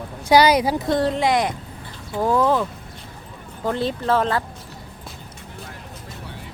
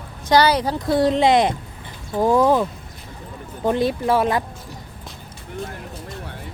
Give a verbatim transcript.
ใช่ทั้งคืนแหละโอ้โอลิฟรอรับ